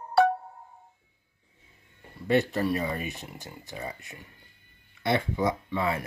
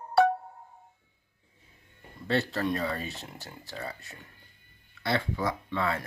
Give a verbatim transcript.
Based on your recent interaction, F flat minor.